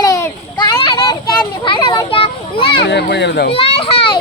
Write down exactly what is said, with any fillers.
কালো আর ক্যান্ডি ভালোবাসা লাল লাল হয়